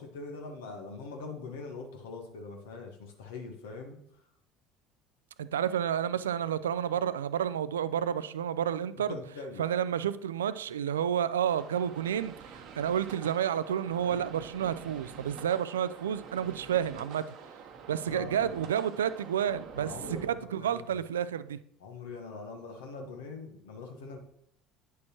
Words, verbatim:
التاني ده لما لما هم جابوا الجونين انا قلت خلاص كده ما فيهاش مستحيل فاهم. انت عارف انا انا مثلا انا لو طالما انا بره انا بره الموضوع وبره برشلونه وبره الانتر، فانا لما شفت الماتش اللي هو اه جابوا جونين انا قلت لزمايلي على طول ان هو لا برشلونه هتفوز. طب ازاي برشلونه هتفوز؟ انا ما كنتش فاهم عامه، بس جات وجابوا الثلاث اجوان، بس جت الغلطه اللي في الاخر دي. عمري انا لما دخلنا الجونين لما دخل فينا